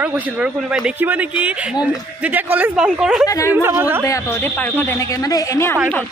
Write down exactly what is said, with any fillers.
গৈছিল বাৰু কোনোবাই দেখিব নেকি যেতিয়া কলেজ বাং কৰো বহুত বেয়া পাওঁ দে পাৰ্কত এনেকে মানে এনে